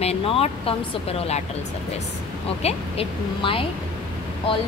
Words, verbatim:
may not come superolateral surface. Okay, it might all